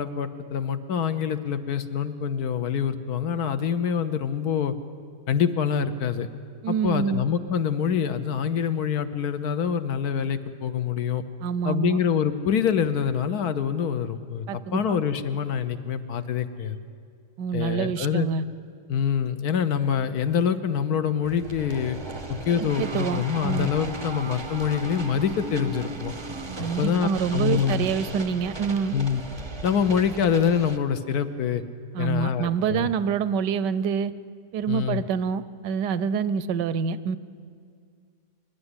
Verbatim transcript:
வட்டத்துல மட்டும் ஆங்கிலத்தில பேசணும்னு கொஞ்சம் வலியுறுத்துவாங்க. ஆனா, அதையுமே வந்து ரொம்ப கண்டிப்பாலாம் இருக்காது. அப்போ அது ம். நமக்கும் அந்த மொழி அது ஆங்கில மொழியாற்றல் இருந்தா தான் ஒரு நல்ல வேலைக்கு போக முடியும். ஆமாமா. அப்படிங்கிற ஒரு புரிதல் இருந்ததுனால, அது வந்து ஒரு தப்பான கத்துக்கிட்டோம். ஒரு விஷயமா நான் என்னைக்குமே பார்த்ததே கிடையாது. ஓ! எ நல்ல அதாவது விஷயங்க. ம். ஏன்னா நம்ம எந்த அளவுக்கு நம்மளோட மொழிக்கு முக்கியத்துவம் முக்கியத்துவம். குடுக்குறோமோ, அந்த ம். அளவுக்கு நம்ம மத்த மொழிகளையும் மதிக்க தெரிஞ்சிருக்கணும். அப்பதான் கண்டிப்பாங்க. ரொம்பவே நம்ம சரியாவே சொன்னீங்க. ம். ம். நம்ம மொழிக்கு அதுதானே நம்மளோட சிறப்பு. ஏன்னா ஆமா. நம்ப இப்போ தான் நம்மளோட மொழிய வந்து ம். பெருமைப்படுத்தணும். அது அதுதான் நீங்க சொல்ல வரீங்க. ம்.